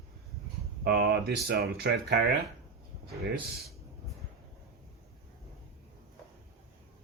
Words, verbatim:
uh, this um, thread carrier. This.